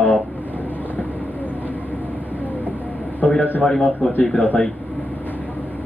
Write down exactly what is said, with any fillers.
扉閉まります。ご注意ください。